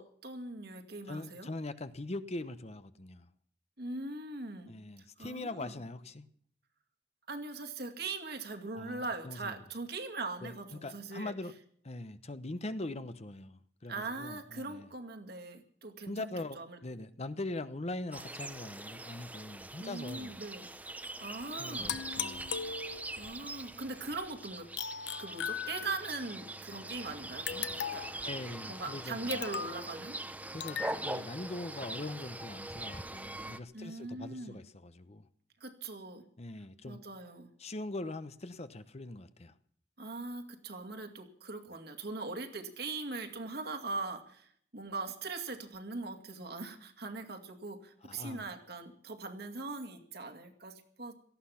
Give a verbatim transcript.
어떤 류의 게임을 저는 하세요? 저는 약간 비디오 게임을 좋아하거든요. 음. 예. 스팀이라고 아. 아시나요 혹시? 아니요. 사실 제가 게임을 잘 아 몰라요. 잘 그러시구나. 전 게임을 안 해 네. 가지고 그러니까 사실. 한마디로 예 저 닌텐도 이런 거 좋아해요. 그래 가지고 아 그런 예예. 거면 네 또 괜찮겠죠. 혼자서 아무래도. 네네 남들이랑 온라인으로 같이 하는 건 아니라 아니고 혼자서 음 네. 하는 아. 거 예. 아 근데 그런 것도 뭐 그 뭐죠? 깨가는 그런 게임 아닌가요? 그럼? 그러니까 예. 뭔가 그래서 단계별로 올라가는? 그래서 예 난이도가 어려운 건 좀 많더라고요. 오히려 스트레스를 더 받을 수가 음. 있어 가지고. 그쵸. 예. 좀 맞아요. 쉬운 걸로 하면 스트레스가 잘 풀리는 것 같아요. 아 그쵸. 아무래도 그럴 것 같네요. 저는 어릴 때 이제 게임을 좀 하다가 뭔가 스트레스를 더 받는 것 같아서 안 안 해 가지고 혹시나 아. 약간 더 받는 상황이 있지 않을까 싶어